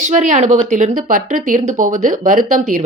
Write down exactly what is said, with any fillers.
ஐஸ்வர்ய அனுபவத்திலிருந்து பற்று தீர்ந்து போவது வருத்தம் தீர்வது.